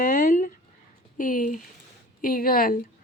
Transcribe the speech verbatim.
L E eagle